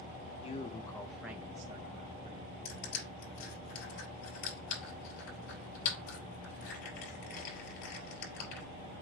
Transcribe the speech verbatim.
You who call Frankenstein.